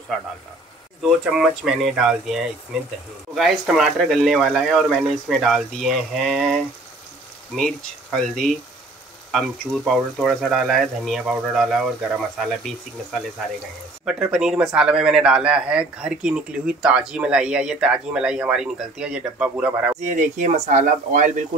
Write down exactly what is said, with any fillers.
डालना। दो चम्मच मैंने डाल दिए हैं इसमें दही। तो गाइस टमाटर गलने वाला है और मैंने इसमें डाल दिए हैं मिर्च, हल्दी, अमचूर पाउडर थोड़ा सा डाला है, धनिया पाउडर डाला है और गरम मसाला, बेसिक मसाले सारे गए हैं। बटर पनीर मसाला में मैंने डाला है घर की निकली हुई ताज़ी मलाई है। ये ताज़ी मलाई हमारी निकलती है, ये डब्बा पूरा भरा। ये देखिए मसाला ऑयल बिल्कुल